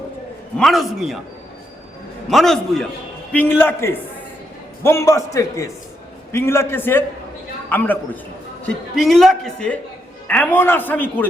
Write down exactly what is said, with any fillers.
মানস মিয়া মানস Bhuiyan Pingla case, বোমবাস্টের case, Pingla কেসের আমরা করেছিলাম। সেই পিংলা কেসে এমন আসামি করে